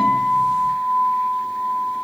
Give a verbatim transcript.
(no speech)